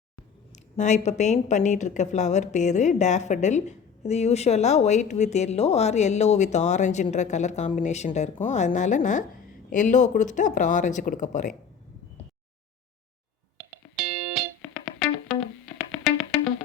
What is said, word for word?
நான் இப்போ paint பண்ணிகிட்ருக்க flower பேர் டேஃபடில். இது யூஸ்வலாக white with yellow R yellow with ஆரஞ்சுன்ற colour காம்பினேஷனில் இருக்கும். அதனால் நான் எல்லோ கொடுத்துட்டு அப்புறம் ஆரஞ்சு கொடுக்க போகிறேன்.